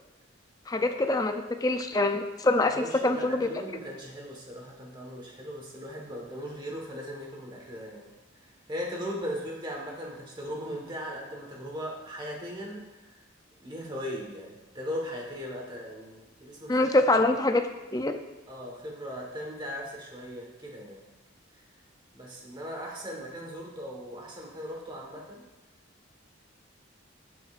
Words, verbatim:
حاجات كده ما تتاكلش يعني، اصلا اكل السكن كله الاكل بيبقى هناك ما كده. كانش حلو الصراحه، كان طعمه مش حلو، بس الواحد ما قداموش غيره فلازم ياكل من الاكل ده يعني. هي تجربه بني سويف دي عامه ما كانتش تجربه ممتعه على قد ما تجربه حياتيا ليها فوائد يعني، تجارب حياتيه بقى يعني، اسمه مم، شوف خبره. اتعلمت حاجات كتير. اه خبره تعمل على نفسك شويه كده يعني. بس انما احسن مكان زرته او احسن مكان روحته عامه،